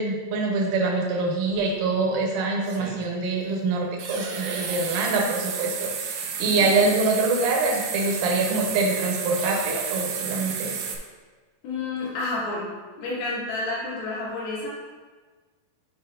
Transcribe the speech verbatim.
Eh, bueno, pues, de la mitología y todo esa Sí. información de los nórdicos y de Irlanda, por supuesto. ¿Y hay algún otro lugar al que te gustaría como teletransportarte o solamente ese? Mm, a Japón. Me encanta la cultura japonesa.